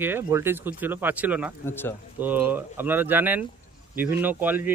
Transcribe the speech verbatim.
Voltage খুঁজছিল, পাচ্ছিল না। আচ্ছা, তো আপনারা জানেন বিভিন্ন কোয়ালিটি